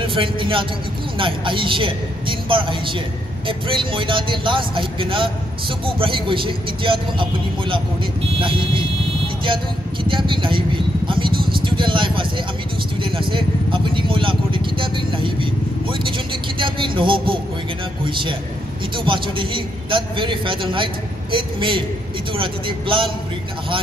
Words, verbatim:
friend ina tu iku nai aishe tin bar aishe April moina de last ai kena subu brahi goise itia tu apuni mola kone nahi bi itia tu kitia bi nahi bi ami tu student life ase ami tu student ase apuni mola kone kitia bi nahi bi moi tu chonde kitia bi no hobo koi kena goise itu bachode hi that very father night eighth May itu rati de plan bring aha